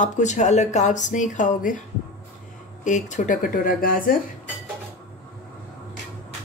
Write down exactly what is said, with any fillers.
आप कुछ अलग कार्ब्स नहीं खाओगे। एक छोटा कटोरा गाजर,